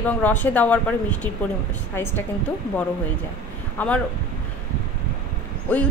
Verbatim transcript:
এবং রসে দেওয়ার পরে মিষ্টির পরিমাণ সাইজটা কিন্তু বড় হয়ে যায়। আমার ওই